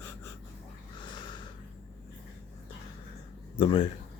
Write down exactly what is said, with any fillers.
Também.